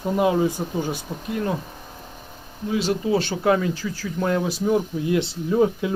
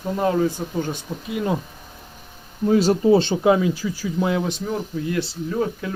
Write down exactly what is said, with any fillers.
Встановлюється теж спокійно. Ну і за того, що камінь чуть-чуть має восьмерку, є легке